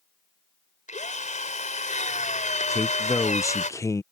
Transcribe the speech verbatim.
Take those who came.